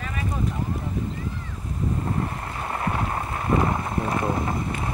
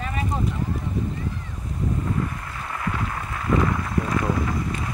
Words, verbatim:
Ito.